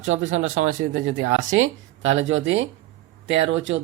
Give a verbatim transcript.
চব্বিশ ঘন্টা সময়সূচিতে যদি আসি, তাহলে যদি তেরো চোদ্দ